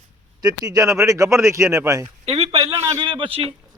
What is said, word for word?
ਤੇ ਤੀਜਾ ਨੰਬਰ ਜਿਹੜੀ ਗੱਭਣ ਦੇਖੀ ਜਾਂਦੇ ਆਪਾਂ ਇਹ ਇਹ ਵੀ ਪਹਿਲਾਂ ਨਾ ਵੀਰੇ ਬੱਚੀ